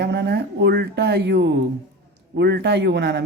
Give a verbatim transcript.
क्या बनाना है? उल्टा यू, उल्टा यू बनाना।